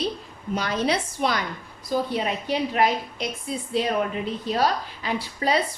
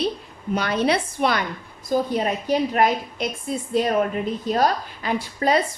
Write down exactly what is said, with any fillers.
minus one. So here I can write x is there already here, and plus